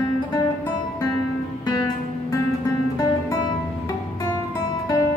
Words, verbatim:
(no speech)